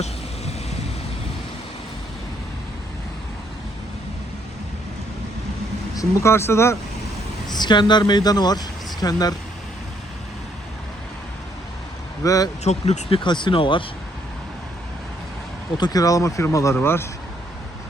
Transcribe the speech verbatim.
Şimdi bu karşıda İskender Meydanı var. İskender ve çok lüks bir kasino var. Oto kiralama firmaları var.